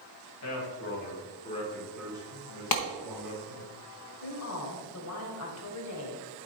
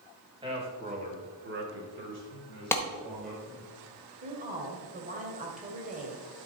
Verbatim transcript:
half-brother, correct, Thurston, Miss Wanda? Oh, the wife, October eighth.